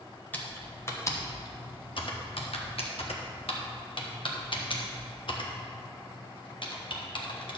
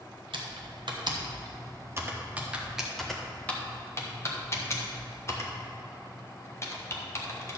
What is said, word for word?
(no speech)